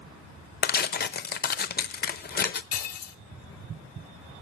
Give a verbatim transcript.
(no speech)